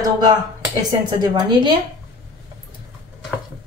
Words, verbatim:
Adăuga esență de vanilie.